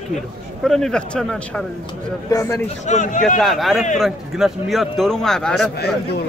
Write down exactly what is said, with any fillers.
كيلو فراني ذا الثمن شحال بزاف ثمن يكون كتعب عارف فرانك قنات مية دولار ما عارف